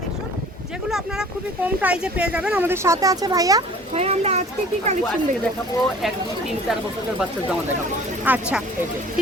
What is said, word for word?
যেগুলো আপনারা খুবই কম প্রাইসে পেয়ে যাবেন। আমাদের সাথে আছে ভাইয়া। ভাইয়া আমরা আজকে কি কালেকশন দেখাবো? এক দুই তিন চার বছরের বাচ্চার জামা দেখাবো। আচ্ছা।